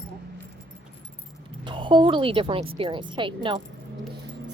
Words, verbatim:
Totally different experience. Hey, no.